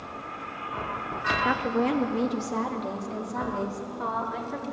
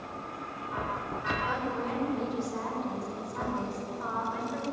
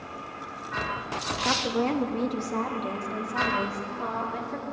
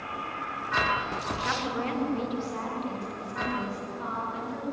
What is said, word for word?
That's a brand of major Saturdays and Sundays. Wow, and for